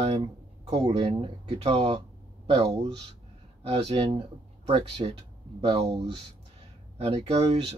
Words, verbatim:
I'm calling guitar bells as in Brexit bells, and it goes